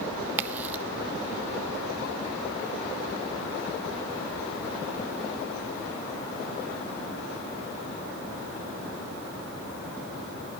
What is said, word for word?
(no speech)